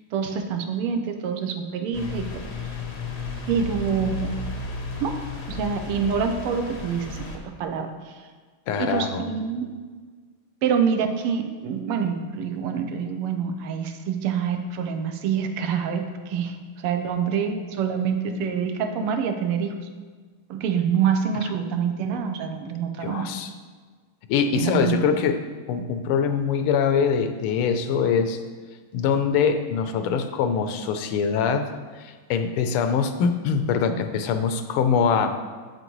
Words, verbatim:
todos están sonrientes, todos son felices y todo. Pero no, o sea, ignoran todo lo que tú dices en pocas palabras. Pero Carajo. sí, pero mira que, bueno, yo digo, bueno, yo digo, bueno, ahí sí ya el problema sí es grave, porque, o sea, el hombre solamente se dedica a tomar y a tener hijos, porque ellos no hacen absolutamente nada, o sea, el hombre no trabaja. Dios. Y, y sabes, yo creo que un, un problema muy grave de, de eso es donde nosotros como sociedad empezamos, perdón, empezamos como a